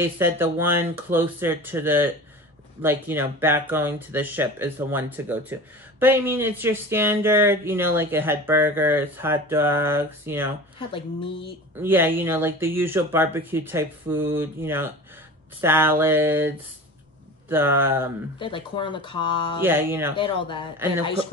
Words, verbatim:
They said the one closer to the, like, you know, back going to the ship is the one to go to. But, I mean, it's your standard, you know, like it had burgers, hot dogs, you know. Had, like, meat. Yeah, you know, like the usual barbecue type food, you know, salads. The, um, they had, like, corn on the cob. Yeah, you know. They had all that. They and the ice cream.